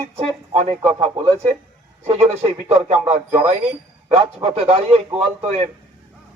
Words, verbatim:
অনেক কথা বলেছে, সেই জন্য সেই বিতর্কে আমরা জড়াইনি। রাজপথে দাঁড়িয়ে গোয়ালতরের